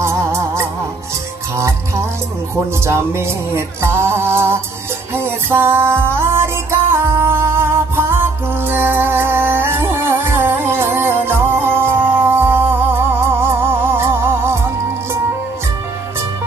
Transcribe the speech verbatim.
ขาดทั้งคนจะเมตตาให้สาริกาพักนอน